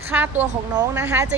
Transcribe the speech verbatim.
ค่าตัวของน้องนะคะจะ